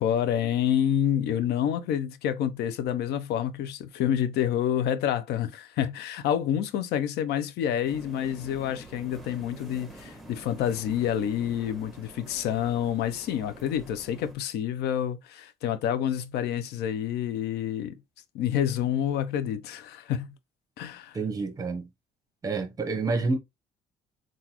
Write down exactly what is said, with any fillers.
Porém, eu não acredito que aconteça da mesma forma que os filmes de terror retratam. Alguns conseguem ser mais fiéis, mas eu acho que ainda tem muito de, de fantasia ali, muito de ficção. Mas sim, eu acredito, eu sei que é possível. Tenho até algumas experiências aí e, em resumo, eu acredito. Entendi, cara. É, eu imagino.